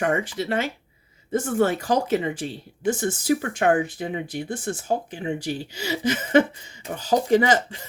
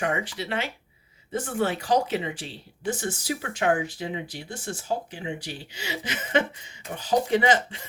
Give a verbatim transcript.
charged, didn't I? This is like Hulk energy. This is supercharged energy. This is Hulk energy. Hulking up.